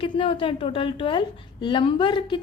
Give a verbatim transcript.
कितने होते हैं टोटल ट्वेल्व, लंबर कितने